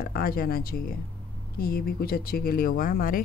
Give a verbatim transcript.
आ जाना चाहिए कि ये भी कुछ अच्छे के लिए हुआ है हमारे